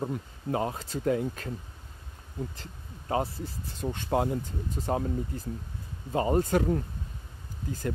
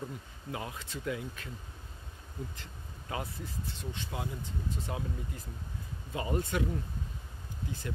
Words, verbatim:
nachzudenken. Und das ist so spannend zusammen mit diesen Walsern, diese